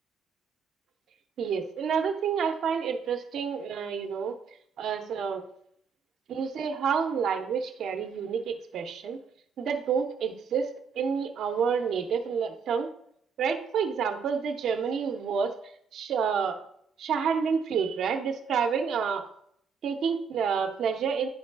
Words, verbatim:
Yes, another thing I find interesting, uh, you know, uh, so you say how language carry unique expression that don't exist in our native la- tongue, right? For example, the Germany was sh- uh, Schadenfreude, right? Describing uh, taking uh, pleasure in